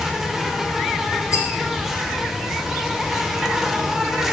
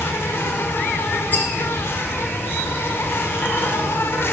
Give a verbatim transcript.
(no speech)